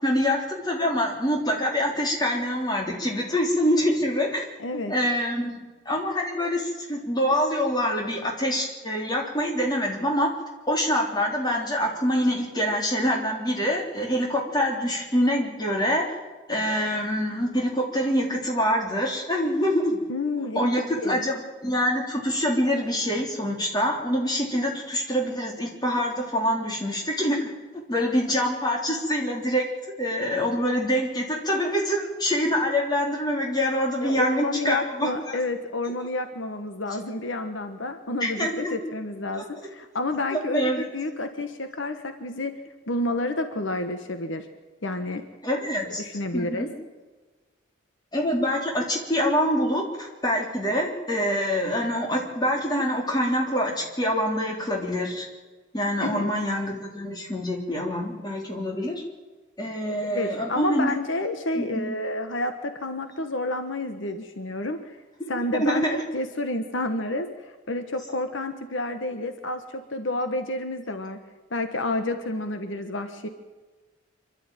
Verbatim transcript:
Hani yaktım tabii ama mutlaka bir ateş kaynağım vardı. Kibrit ısınınca gibi. Evet. Ee, ama hani böyle doğal yollarla bir ateş yakmayı denemedim ama o şartlarda bence aklıma yine ilk gelen şeylerden biri helikopter düştüğüne göre e, helikopterin yakıtı vardır. O yakıt acaba yani tutuşabilir bir şey sonuçta. Onu bir şekilde tutuşturabiliriz. İlkbaharda falan düşünmüştük. Böyle bir cam parçasıyla direkt e, onu böyle denk getirip tabii bütün şeyini alevlendirmemek yani orada bir yangın çıkarmamak. Evet, ormanı yakmamamız lazım bir yandan da. Ona da dikkat etmemiz lazım. Ama belki öyle büyük ateş yakarsak bizi bulmaları da kolaylaşabilir. Yani evet. Düşünebiliriz. Evet, belki açık bir alan bulup belki de e, hani o, belki de hani o kaynakla açık bir alanda yakılabilir. Yani evet. Orman yangınına dönüşmeyecek bir alan belki olabilir. Ee, evet, ama hani... bence şey e, hayatta kalmakta zorlanmayız diye düşünüyorum. Sen de ben cesur insanlarız. Öyle çok korkan tipler değiliz. Az çok da doğa becerimiz de var. Belki ağaca tırmanabiliriz vahşi